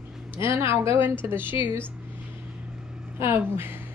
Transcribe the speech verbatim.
And I'll go into the shoes. Uh,